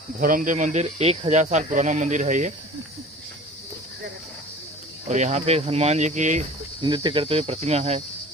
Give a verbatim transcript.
धर्मदेव मंदिर एक हजार साल पुराना मंदिर है ये। और यहाँ पे हनुमान जी की नृत्य करते हुए प्रतिमा है।